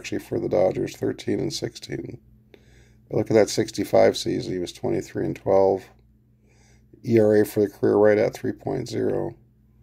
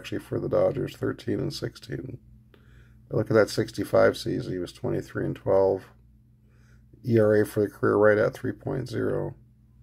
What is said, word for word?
actually for the Dodgers, thirteen and sixteen. But look at that sixty-five season. He was twenty-three and twelve. E R A for the career right at three point oh.